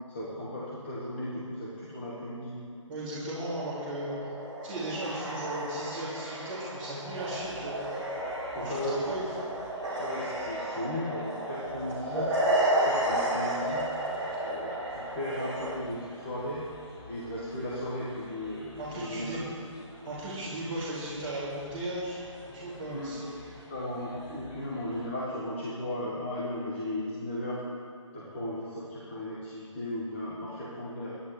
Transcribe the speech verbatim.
Ça prend pas toute ta journée, du coup, ça va plus ton après-midi. Ouais, exactement, alors que, tu sais, il y a des gens, ils font genre dix heures, dix-huit heures, je trouve ça nul à chier, tu vois? Enfin, je trouve ça pas ouf. Ouais, c'est c'est nul parce que tu perds ton midi, tu perds ton après-midi, heu, tu perds un peu ton début de soirée et il te reste que la soirée de de En plus, de tu dé montage. en plus, tu débauches à dix-huit heures avec l'embouteillage. Chaud quand même. Oui, en et puis même en général, tu rentres chez toi, heu, allez, on va dire il est dix-neuf heures, tu pas envie de sortir faire une activité ou bien partir prendre l'air.